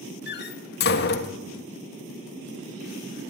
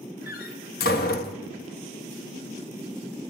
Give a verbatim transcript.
(no speech)